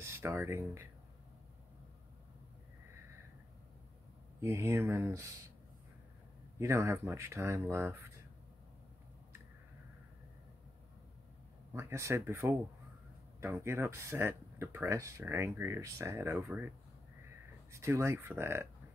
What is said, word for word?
Starting. You humans, you don't have much time left. Like I said before, don't get upset, depressed, or angry, or sad over it. It's too late for that.